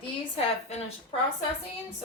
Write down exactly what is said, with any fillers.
These have finished processing, so